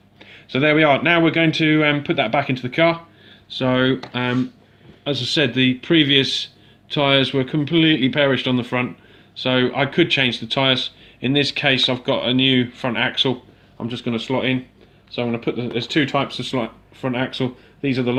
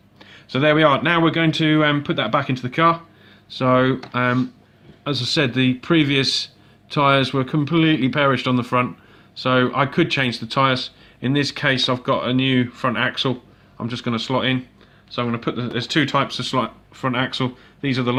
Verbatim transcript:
So there we are. Now we're going to um, put that back into the car. So um, as I said, the previous tyres were completely perished on the front, so I could change the tyres. In this case, I've got a new front axle I'm just going to slot in. So I'm going to put the, there's two types of slot front axle. These are the